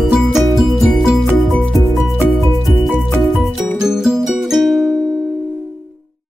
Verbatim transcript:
(no speech)